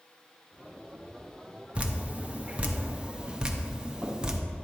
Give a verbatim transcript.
(no speech)